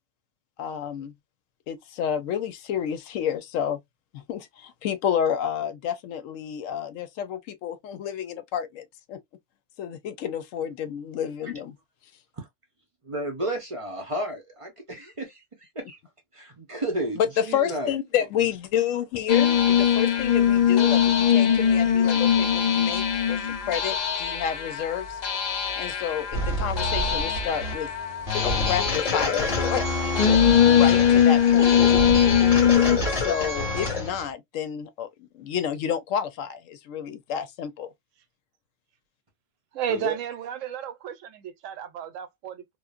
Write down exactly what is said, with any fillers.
Um, it's uh, really serious here. So people are uh, definitely, uh, there's several people living in apartments so they can afford to live in them. Man, bless y'all heart. I can... Good. But the first not... thing that we do here, the first thing that we do, like if you came to me and be like, okay, what do you make? What's your credit? Do you have reserves? And so if the conversation will start with a rapid fire, right to that point. So if not, then, you know, you don't qualify. It's really that simple. Hey, Daniel, we have a lot of questions in the chat about that forty